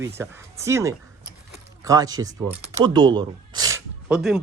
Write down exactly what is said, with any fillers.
Дивіться, ціни, качество по долару. Один